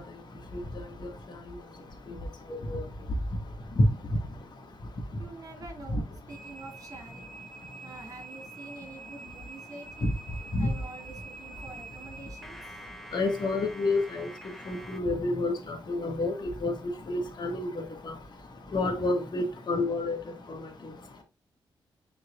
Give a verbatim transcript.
If you don't go flying, you experience over. You never know. Speaking of sharing, uh, have you seen any good movies lately? I'm always looking for recommendations. I saw the new science fiction film everyone's talking about. It was visually stunning, but the plot was a bit convoluted for my taste.